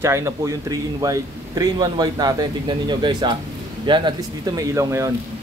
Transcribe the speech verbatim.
China po yung three in white, three in one white natin. Tignan niyo guys ha. Yan, at least dito may ilaw ngayon.